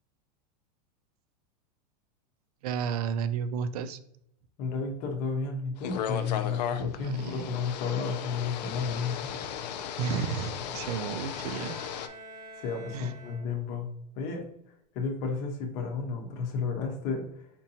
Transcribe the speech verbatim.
Hola, Darío, ¿cómo estás? Hola Víctor, ¿todo bien? ¿Y tú? Grill in front of the Eh, car. hace tiempo que no hemos hablado, hace como una semana, ¿no? Sí, mucho ya. Sí, ha pasado un buen tiempo. Oye, ¿qué te parece si para una otra celebraste?